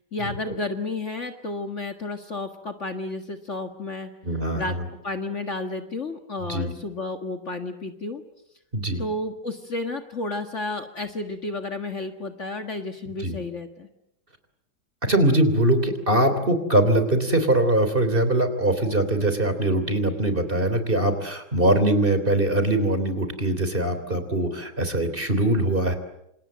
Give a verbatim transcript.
या अगर गर्मी है तो मैं थोड़ा सौंफ का पानी, जैसे सौंफ मैं हाँ, रात हाँ। को पानी में डाल देती हूँ और जी, सुबह वो पानी पीती हूँ। जी, तो उससे ना थोड़ा-सा एसिडिटी वगैरह में हेल्प होता है और डाइजेशन भी जी। सही रहता है। अच्छा मुझे बोलो कि आपको कब लगता है जैसे फॉर फॉर एग्जांपल आप ऑफिस जाते हैं जैसे आपने रूटीन अपने बताया ना कि आप मॉर्निंग में पहले अर्ली मॉर्निंग उठ के जैसे आपका को ऐसा एक शेड्यूल हुआ है